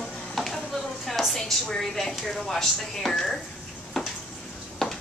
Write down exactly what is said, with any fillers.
I have a little kind of sanctuary back here to wash the hair.